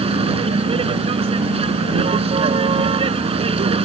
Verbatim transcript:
(no speech)